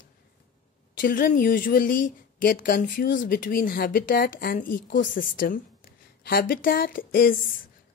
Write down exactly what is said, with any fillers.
Children usually get confused between habitat and ecosystem. Habitat is